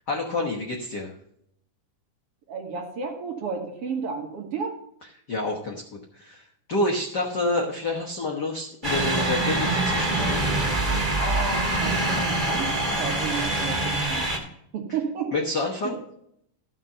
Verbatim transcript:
Hallo Conny, wie geht's dir? Äh, Ja, sehr gut heute. Vielen Dank. Und dir? Ja, auch ganz gut. Du, ich dachte, vielleicht hast du mal Lust, über den Wer wird Millionär zu sprechen. Oh, ja, klar. Ich kann. Wer will nicht mehr wissen? Möchtest du anfangen?